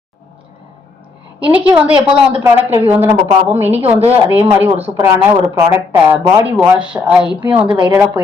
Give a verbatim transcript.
இன்னைக்கு வந்து எப்போதும் வந்து ப்ராடக்ட் ரிவ்யூ வந்து நம்ம பார்ப்போம். இன்னைக்கு வந்து அதே மாதிரி ஒரு சூப்பரான ஒரு ப்ராடக்ட் பாடி வாஷ் இப்பயும் வந்து வைரலாக போய்